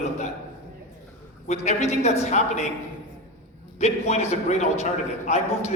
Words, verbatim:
of that. With everything that's happening, Bitcoin is a great alternative. I moved to